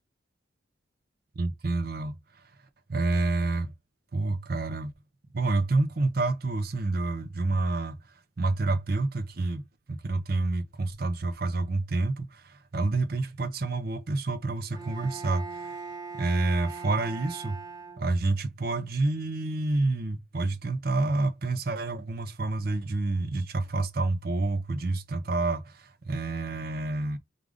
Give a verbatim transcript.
Entendo, Léo. É, pô, cara. Bom, eu tenho um contato, assim, do- de uma, uma terapeuta que, com quem eu tenho me consultado já faz algum tempo. Ela, de repente, pode ser uma boa pessoa para você conversar. É, fora isso, a gente pode, pode tentar pensar em algumas formas aí de, de te afastar um pouco disso, tentar, é,